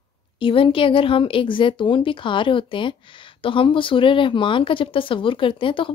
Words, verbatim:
even कि अगर हम एक ज़ैतून भी खा रहे होते हैं तो हम वो सूरह रहमान का जब तसव्वुर करते हैं तो